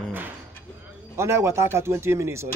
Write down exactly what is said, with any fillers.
On I water twenty minutes.